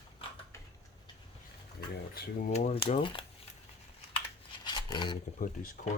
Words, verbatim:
We got two more to go. And we can put these corners